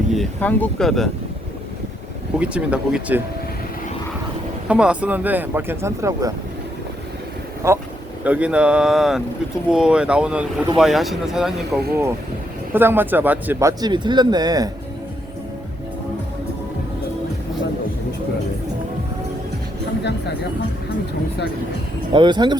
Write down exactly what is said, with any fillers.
여기 한국가든 고깃집입니다. 고깃집 한번 왔었는데 막 괜찮더라고요. 어? 여기는 유튜브에 나오는 오토바이 하시는 사장님 거고, 포장마차 맛집, 맛집이 틀렸네. 항정살이야? 항정살이. 아, 여기 삼겹살